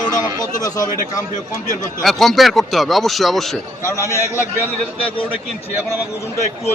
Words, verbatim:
আমার কত বেচা হবে এটা কম্পেয়ার করতে হবে কম্পেয়ার করতে হবে অবশ্যই অবশ্যই কারণ আমি এক লাখ বিয়াল্লিশ হাজার টাকা গরুটা কিনছি এখন আমার ওজনটা একটু